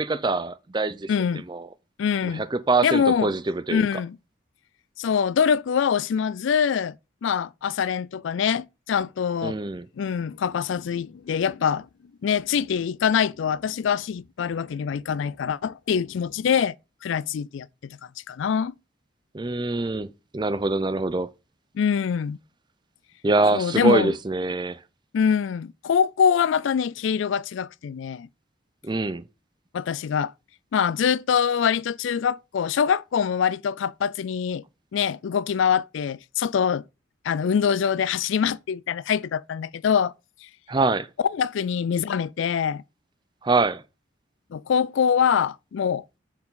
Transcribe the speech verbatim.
見方大事ですよね、うん、もう、うん、ひゃくパーセント ポジティブというか、うん、そう努力は惜しまず、まあ朝練とかねちゃんと、うんうん、欠かさず行ってやっぱねついていかないと私が足引っ張るわけにはいかないからっていう気持ちで食らいついてやってた感じかな。うーん、なるほどなるほど。うん。いやーそう、すでごいでも、すね。うん、高校はまたね、毛色が違くてね、うん。私が。まあ、ずっと割と中学校、小学校も割と活発にね、動き回って、外、あの、運動場で走り回ってみたいなタイプだったんだけど、はい。音楽に目覚めて、はい。高校はも